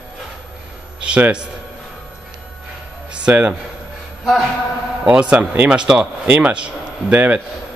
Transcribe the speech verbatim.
šest, sedam, osam, imaš to, imaš, devet,